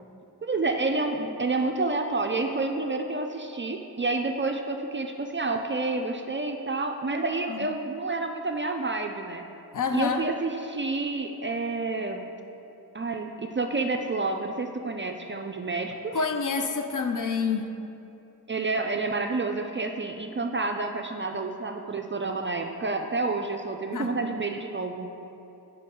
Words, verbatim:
Pois é, ele é, um- ele é muito aleatório. E aí foi o primeiro que eu assisti. E aí depois, tipo, eu fiquei, tipo assim, ah, ok, eu gostei e tal. Mas aí eu, eu não era muito a minha vibe, né? E eu fui Aham. assistir. é, Ai, It's Okay That's Love. Eu não sei se tu conhece, que é um de médicos. Conheço também. Ele é, ele é maravilhoso. Eu fiquei, assim, encantada, apaixonada, alucinada por esse dorama na época. Até hoje, eu só tenho muita vontade de ver ele de novo.